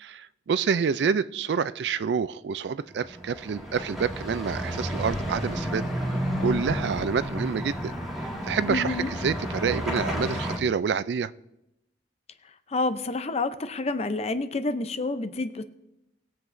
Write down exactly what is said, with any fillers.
بُصّي، هي زيادة سرعة الشروخ وصعوبة قف قفل قفل الباب كمان مع إحساس الأرض بعدم الثبات، كلّها علامات مهمة جدًا. تحبّي أشرح لِك اهم. إزاي تفرّقي بين العلامات الخطيرة والعادية؟ آه، بصراحة أنا أكتر حاجة مقلّقاني كده إن الشقوق بتزيد